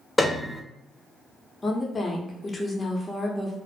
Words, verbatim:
On the bank, which was now far above